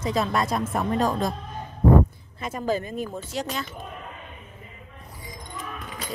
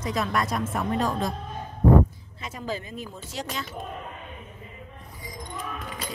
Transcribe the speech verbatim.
xoay tròn ba trăm sáu mươi độ được. hai trăm bảy mươi nghìn một chiếc nhé.